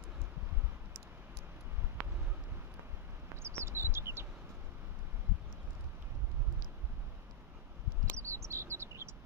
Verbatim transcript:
(no speech)